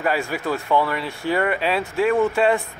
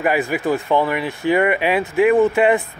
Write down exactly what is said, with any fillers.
Guys, Victor with Fall Mariner here, and today we'll test